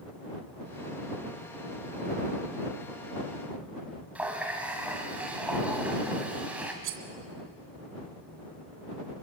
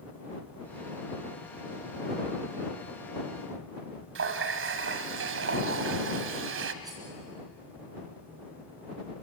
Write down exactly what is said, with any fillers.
(no speech)